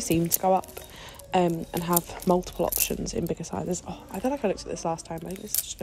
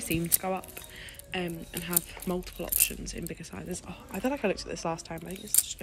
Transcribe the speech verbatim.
seem to go up um, and have multiple options in bigger sizes. Oh, I don't know if I looked at this last time. I think it's just